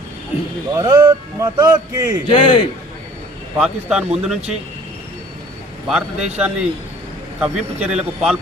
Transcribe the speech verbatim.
భారత్ మాతా key జై. పాకిస్తాన్ ముందు నుంచి భారతదేశాన్ని కవ్వింపు చర్యలకు పాల్ప